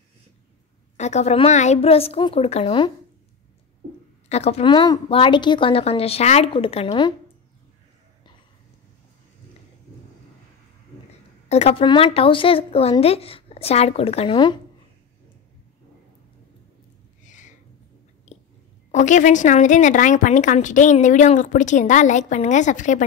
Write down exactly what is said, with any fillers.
அதுக்கப்புறமா ஐப்ரோஸ்க்கும் கொடுக்கணும். அதுக்கப்புறமா பாடிக்கு கொஞ்சம் கொஞ்சம் ஷேட் கொடுக்கணும். அதுக்கப்புறமா ட்ரௌசருக்கு வந்து ஷேட் கொடுக்கணும். ஓகே ஃப்ரெண்ட்ஸ், நான் வந்துட்டு இந்த ட்ராயிங் பண்ணி காமிச்சிட்டேன். இந்த வீடியோ உங்களுக்கு பிடிச்சிருந்தா லைக் பண்ணுங்கள், சப்ஸ்கிரைப் பண்ணுங்கள்.